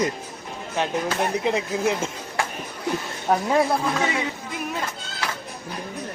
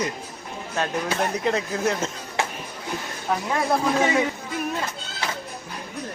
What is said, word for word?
തട്ടുകൊണ്ടി കിടക്കുന്നുണ്ട് അമ്മ എല്ലാം